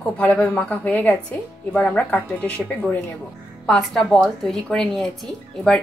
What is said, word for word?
খুব ভালোভাবে মাখা হয়ে গেছে। এবার আমরা কাটলেটের শেপে গড়ে নেব। পাঁচটা বল তৈরি করে নিয়েছি। এবার